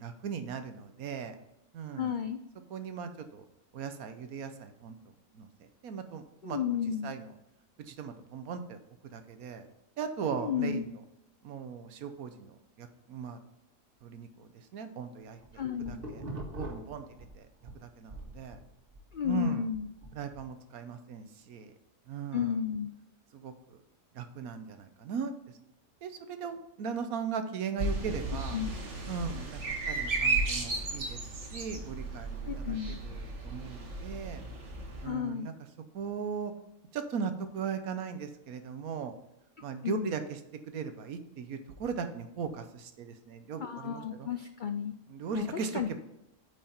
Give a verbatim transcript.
楽になるので、うん、はい。そこに、ま、ちょっとお野菜、茹で野菜ポンと乗せて、ま、トトうマトも小さいん。の、プチトマトポンポンって置くだけで、で、あとうはメインん。の、もう塩麹のやま、鶏肉をですね、ポンと焼いてはい。焼くだけ、オーブンポンって入れて焼くだけなので、ううん、ん。フライパンも使いませんし、ううん、ん。すごく楽なんじゃないかなって。で、それで旦那さんが機嫌が良ければ、うん。うん、なんかふたりの関係もいいですし、ご理解もいただけるうん。と思うので、うん、なんはい。かそこ、ちょっと納得はいかないんですけれども、ま、うん。料理だけしてくれればいいっていうところだけにフォーカスしてですね、料理終わりましたああ、よ。確かに。料理ま、確かにだけしとけば